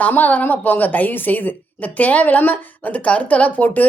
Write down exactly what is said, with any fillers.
சமாதானமாக போங்க தயவு செய்து. இந்த தேவையில்லாமல் வந்து கருத்தெல்லாம் போட்டு